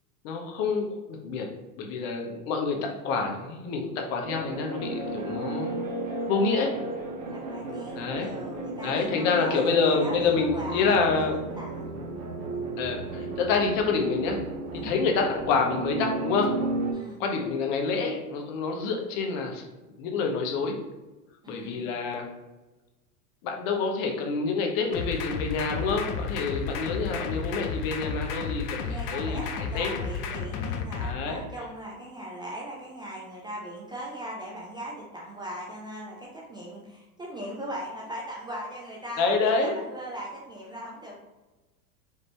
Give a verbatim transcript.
Nó không đặc biệt, bởi vì là mọi người tặng quà thì mình cũng tặng quà theo, thành ra nó bị, kiểu, nó vô nghĩa ấy. Tặng quà theo, Đấy, ờ, người ta đấy, thành ra là, kiểu, bây giờ bây giờ mình ý là ờ, thật ra thì theo quan điểm mình nhá, thì thấy người ta tặng quà mình mới tặng, đúng không? Ừm. Quan điểm mình là ngày lễ nó nó dựa trên là s những lời nói dối, bởi vì là bạn đâu có thể cần những ngày Tết mới về về nhà, đúng không? Có thể bạn nhớ nhà, bạn nhớ bố mẹ thì về nhà mà, đâu gì cần Yeah, có cái gì lễ ngày này Tết. thì thì như là Đấy. nói chung là cái ngày lễ là cái ngày người ta viện cớ ra để bạn gái được tặng quà, cho nên là cái trách nhiệm trách nhiệm của bạn là phải tặng quà cho người ta, Đấy, chứ bây giờ đấy. bạn lơ là trách nhiệm là hổng được.